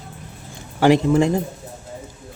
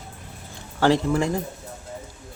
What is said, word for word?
Aneh gimana ini?